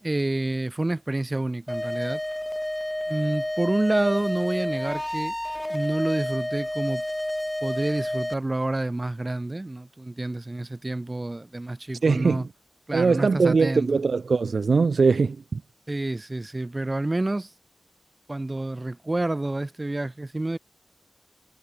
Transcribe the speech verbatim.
Eh, fue una experiencia única en realidad. Mm, por un lado, no voy a negar que no lo disfruté como podría disfrutarlo ahora de más grande, ¿no? Tú entiendes, en ese tiempo de más chico, Sí, no, bueno, claro, no están estás pendientes de atento. otras cosas, ¿no? Sí. Sí, sí, sí, pero al menos cuando recuerdo este viaje, sí me doy